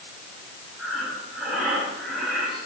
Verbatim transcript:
(no speech)